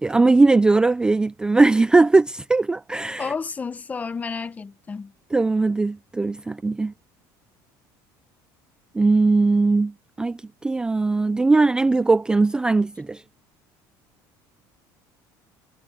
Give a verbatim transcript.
E, Ama yine coğrafyaya gittim ben yanlışlıkla. Olsun, sor, merak ettim. Tamam hadi dur bir saniye. Hmm, ay gitti ya. Dünyanın en büyük okyanusu hangisidir?